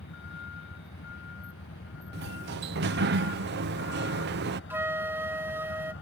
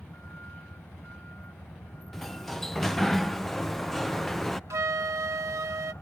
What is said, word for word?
(no speech)